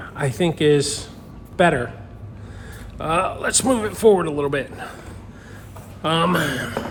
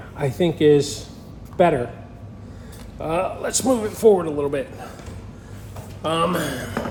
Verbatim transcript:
I think is better. Uh, let's move it forward a little bit. Um,